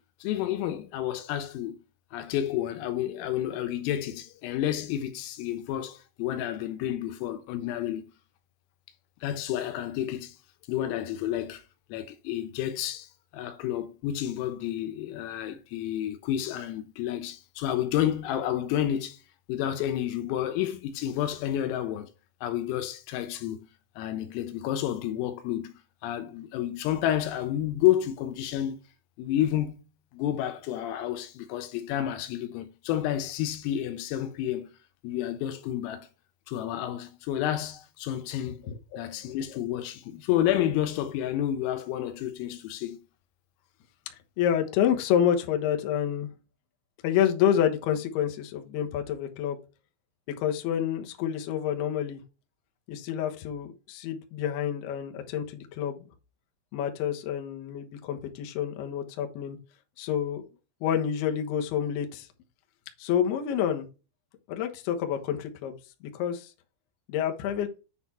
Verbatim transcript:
So even even I was asked to uh, take one, I will I will I will reject it unless if it involves the one that I've been doing before ordinarily. That's why I can take it. The one that if you like, like a jet uh, club, which involve the uh, the quiz and the likes. So I will join. I, I will join it without any issue. But if it involves any other one, I will just try to uh, neglect because of the workload. Uh, I will- sometimes I will go to competition. We even go back to our house because the time has really gone. Sometimes six p m, seven p m. We are just going back to our house. So that's something that needs to watch. So let me just stop here. I know you have one or two things to say. Yeah, thanks so much for that. And I guess those are the consequences of being part of a club. Because when school is over, normally you still have to sit behind and attend to the club matters and maybe competition and what's happening. So one usually goes home late. So moving on, I'd like to talk about country clubs because they are private